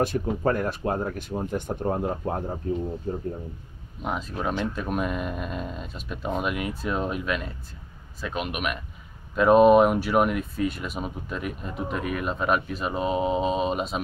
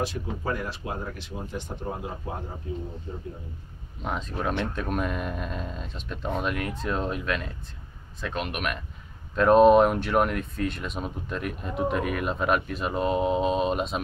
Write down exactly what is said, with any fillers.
Qual è la squadra che secondo te sta trovando la quadra più, più rapidamente? Ma sicuramente, come ci aspettavamo dall'inizio, il Venezia, secondo me. Però è un girone difficile, sono tutte, tutte lì, la Feralpi, la San